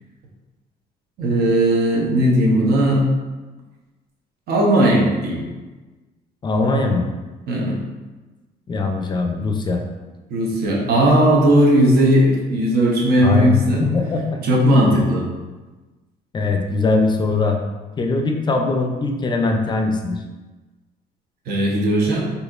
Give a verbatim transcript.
Ee, ne diyeyim buna? Almanya mı diyeyim? Almanya mı? Hı hı. Yanlış abi. Rusya. Rusya. Aa doğru, yüzey yüz ölçümü en Aynen. büyükse. Çok mantıklı. Evet, güzel bir soru da. Periyodik tablonun ilk elementi hangisidir? Ee, hidrojen.